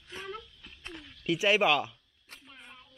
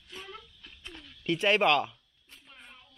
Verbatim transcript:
ดีใจบ่